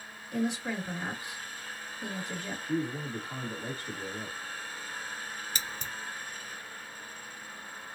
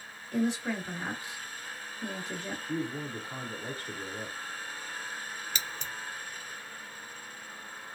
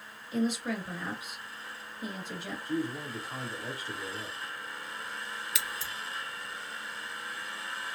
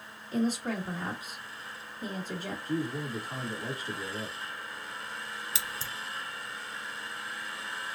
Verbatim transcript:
In the spring, perhaps, he answered gently. He's one of the kind that likes to grow up.